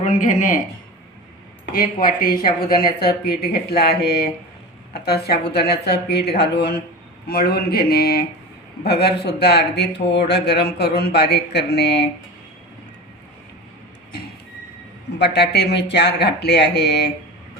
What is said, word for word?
करून घेणे. एक वाटी साबुदाण्याचं पीठ घेतलं आहे. आता साबुदाण्याचं पीठ घालून मळून घेणे. भगरसुद्धा अगदी थोडं गरम करून बारीक करणे. बटाटे मी चार घातले आहे.